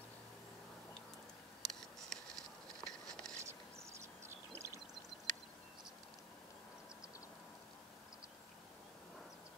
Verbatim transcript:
(no speech)